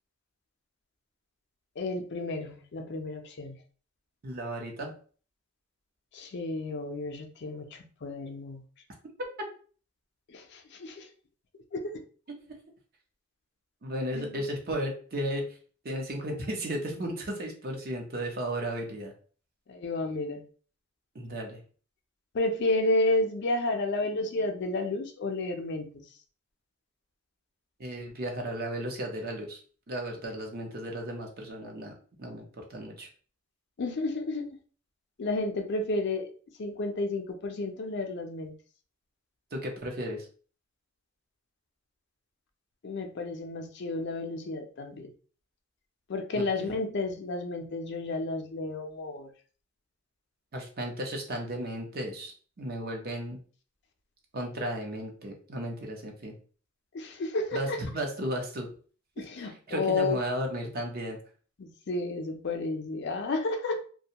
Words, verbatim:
El primero, la primera opción. La varita. Sí, obvio, ella tiene mucho poder, ¿no? Bueno, ese, ese es poder. Tiene, tiene cincuenta y siete punto seis por ciento de favorabilidad. Ahí va, mira. Dale. ¿Prefieres viajar a la velocidad de la luz o leer mentes? Eh, viajar a la velocidad de la luz. La verdad, las mentes de las demás personas no, no me importan mucho. La gente prefiere cincuenta y cinco por ciento leer las mentes. ¿Tú qué prefieres? Me parece más chido la velocidad también. Porque las Ok. mentes, las mentes yo ya las leo more. Las mentes están dementes. Me vuelven contrademente. No mentiras, en fin. Vas tú, vas tú, vas tú. Creo que ya me voy Oh, a dormir también. sí, eso parece. Ah,